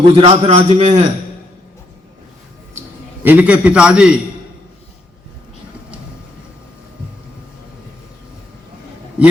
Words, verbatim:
गुजरात राज्य में है। इनके पिताजी